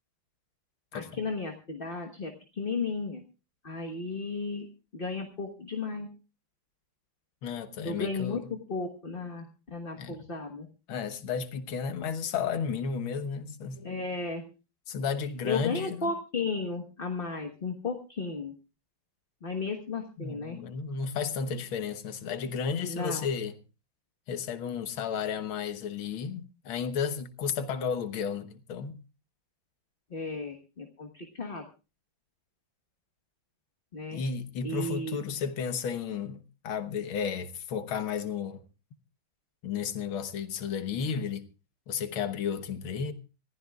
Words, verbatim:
Aqui na minha cidade é pequenininha, aí ganha pouco demais. Não, tá- é Eu meio que. ganho muito o- pouco na, na pousada. É, cidade pequena é mais o salário mínimo mesmo, né? Essa- É, Cidade eu ganho um grande, pouquinho a mais, um pouquinho, mas mesmo assim, né? não não faz tanta diferença. Na cidade grande, se Não, você recebe um salário a mais ali, ainda custa pagar o aluguel, né? Então, é, é complicado, né? e, e para o E futuro você pensa em abrir- é, focar mais no, nesse negócio aí de seu delivery? Você quer abrir outra empresa?